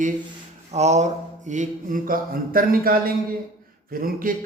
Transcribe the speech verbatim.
और एक उनका अंतर निकालेंगे, फिर उनके